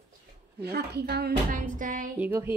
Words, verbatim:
Yep. Happy Valentine's Day. You go here.